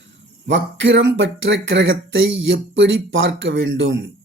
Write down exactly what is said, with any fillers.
வக்கிரம் பெற்ற கிரகத்தை எப்படி பார்க்க வேண்டும்?